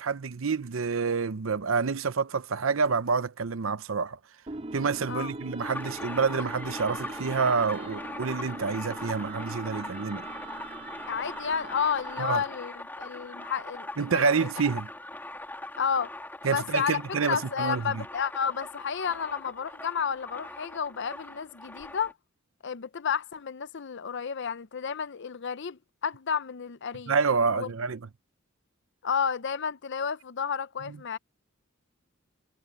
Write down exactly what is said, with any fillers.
حد جديد آه، ببقى نفسي افضفض في حاجه، ب- بقعد اتكلم معاه بصراحه. في مثل بيقول لك اللي محدش البلد اللي محدش يعرفك فيها، قولي اللي انت عايزاه فيها، محدش يقدر يكلمك. عادي يعني، اه اللي هو اه، ال... المح... انت غريب فيها. اه. هي بس بتتقال على كلمه تانيه فكرة بس مش أص- لما ب... هي. اه بس حقيقة انا لما بروح جامعة ولا بروح حاجة وبقابل ناس جديدة، آه، بتبقى احسن من الناس القريبة. يعني انت دايما الغريب اجدع من القريب. ايوه و... غريبه. اه دايما تلاقي واقف في ظهرك، واقف معاك.